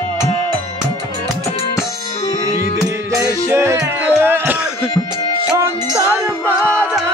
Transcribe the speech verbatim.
বিদেশে সন্তান মারা